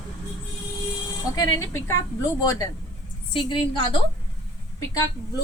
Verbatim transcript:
ఓకేనండి. Peacock blue border, sea green కాదు, peacock blue